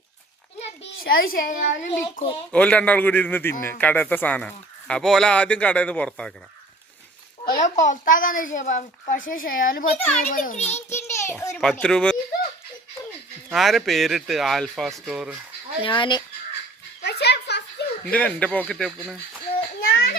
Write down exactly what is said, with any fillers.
ഓല് രണ്ടാൾ കൂടി ഇരുന്ന് തിന്നെ കടയത്തെ സാധനം. അപ്പൊ ഓല ആദ്യം കടയിൽ നിന്ന് പുറത്താക്കണം. പത്ത് രൂപ ആരെ പേരിട്ട് ആൽഫ സ്റ്റോർ? ഞാന്. എന്തിനാ എന്റെ പോക്കറ്റ് വെക്കണേ?